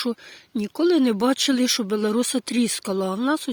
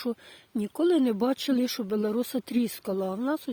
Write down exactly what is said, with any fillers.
що ніколи не бачили, що білоруса тріскала. А в нас